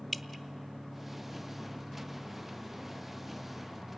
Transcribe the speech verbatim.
(no speech)